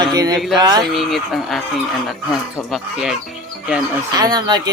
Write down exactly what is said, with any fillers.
Biglang sumingit ang aking anak ng backyard. Yan ang